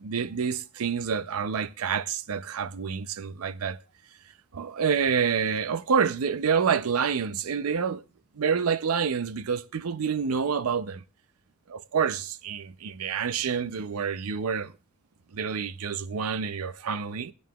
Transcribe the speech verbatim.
the, these things that are like cats that have wings and like that. Uh, of course, they they are like lions, and they are very like lions because people didn't know about them. Of course, in in the ancient where you were literally just one in your family,